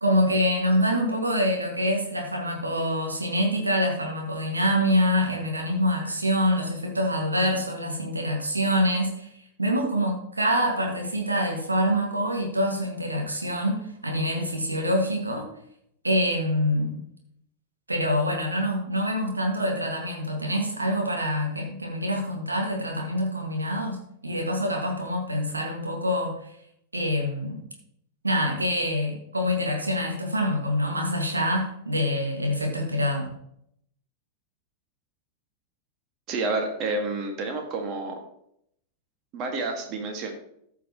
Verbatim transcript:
como que nos dan un poco de lo que es la farmacocinética, la farmacodinamia, el mecanismo de acción, los efectos adversos, las interacciones. Vemos como cada partecita del fármaco y toda su interacción a nivel fisiológico. Eh, pero bueno, no, no, no vemos tanto de tratamiento. ¿Tenés algo para que, que me quieras contar de tratamientos combinados? Y de paso capaz podemos pensar un poco, eh, nada, que, cómo interaccionan estos fármacos, ¿no? Más allá de- del efecto esperado. Sí, a ver, em, tenemos como varias dimensiones.